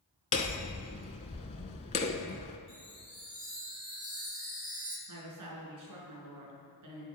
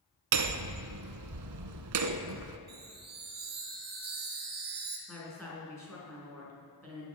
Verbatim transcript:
I was silent to be struck, my lord, but an